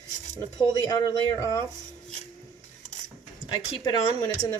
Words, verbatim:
I'm going to pull the outer layer off. I keep it on when it's in the